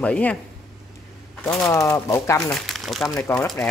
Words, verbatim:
Mỹ ha. Có bộ căm nè, bộ căm này còn rất đẹp.